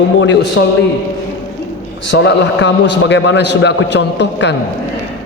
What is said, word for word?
Umuni usolli, salatlah kamu sebagaimana sudah aku contohkan.